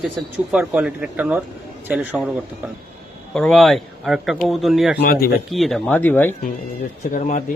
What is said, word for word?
Super কোয়ালিটির একটা নর চাইলে সংগ্রহ করতে পারেন। বড় ভাই আরেকটা কবুতর নিয়ে আসছে, মাদি ভাই। কি এটা? মাদি ভাই, থেকে মাদি।